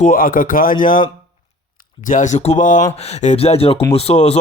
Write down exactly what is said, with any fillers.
ko aka kanya byaje kuba byagera ku musozo.